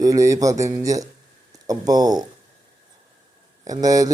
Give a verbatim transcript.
July പതിനഞ്ച്. അപ്പോൾ എന്തായാലും